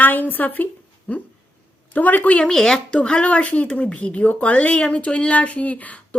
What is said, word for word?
নাইনসাফি, হুম তোমারে কই আমি এত ভালোবাসি, তুমি ভিডিও করলেই আমি চলে আসি।